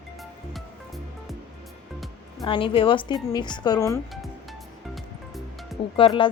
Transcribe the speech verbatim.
आणि व्यवस्थित मिक्स करून कुकरला